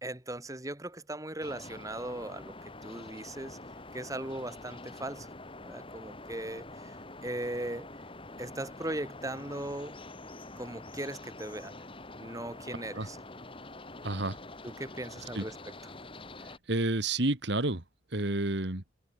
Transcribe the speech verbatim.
Entonces, yo creo que está muy relacionado a lo que tú dices, que es algo bastante falso, ¿verdad? Como que, eh, estás proyectando cómo quieres que te vean, no quién Ajá, eres. ajá, ¿Tú qué piensas al sí. respecto? Eh, sí, claro. Eh